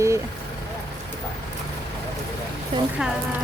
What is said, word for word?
เชิญค่ะ